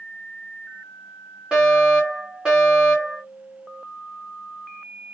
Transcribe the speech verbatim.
(no speech)